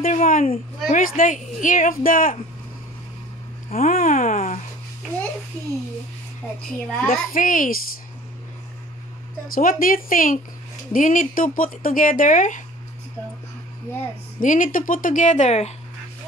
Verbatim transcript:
Other one. Where's the ear of the... Ah. The face. So what do you think? Do you need to put it together? Yes. Do you need to put together?